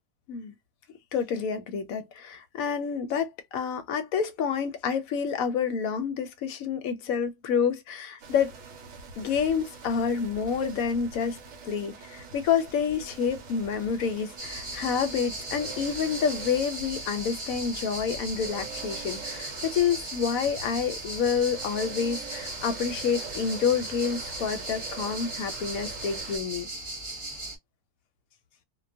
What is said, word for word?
Hmm. Totally agree that. And but uh, at this point, I feel our long discussion itself proves that games are more than just play because they shape memories, habits, and even the way we understand joy and relaxation, which is why I will always appreciate indoor games for the calm happiness they give me.